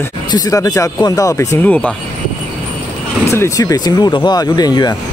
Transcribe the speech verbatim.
就是带大家逛到北京路吧。这里去北京路的话有点远。